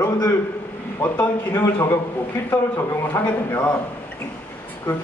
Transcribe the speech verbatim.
여러분들 어떤 기능을 적용하고 필터를 적용을 하게 되면